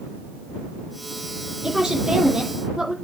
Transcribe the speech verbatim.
If I should fail in it, what would